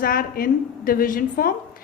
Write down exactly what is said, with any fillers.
are in division form.